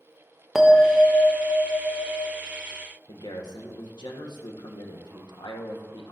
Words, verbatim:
The garrison was generously permitted to retire with the